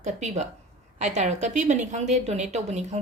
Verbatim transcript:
कत्पीबा हाइतार कत्पीबनी खंगदे donate तौबनी खंगदे